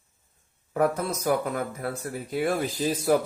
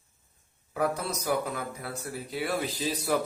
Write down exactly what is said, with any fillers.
प्रथम स्वपन अध्याय से देखिएगा। विशेष स्वपन